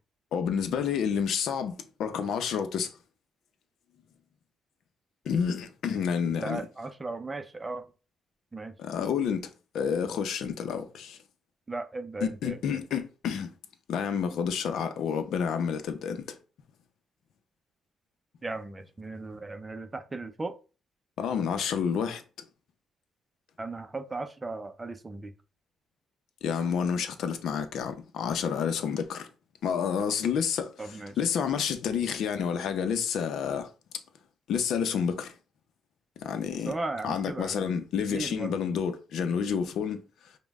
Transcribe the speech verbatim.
هو بالنسبة لي اللي مش صعب رقم عشرة وتسعة. لأن يعني عشرة ماشي، اه ماشي. أقول أنت، آه، خش أنت الأول. لا ابدأ انت ابدأ. لا يا عم، خد الشرع وربنا يا عم، لا تبدأ أنت. يا عم ماشي، من ال... من اللي تحت اللي فوق. اه، من عشرة للواحد. انا هحط عشرة أليسون بيكر. يا عم وأنا مش هختلف معاك يا عم، عشرة أليسون بيكر. ما أصل لسه طب ماشي. لسه ما عملش التاريخ يعني ولا حاجة، لسه لسه أليسون بيكر بس هو يعني. يا عم عندك كده مثلا ليفيا كتير شين برضه. بالون دور، جانلويجي بوفون،